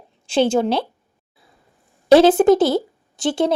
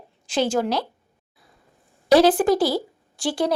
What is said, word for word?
সেই জন্যে এই রেসিপিটি চিকেনে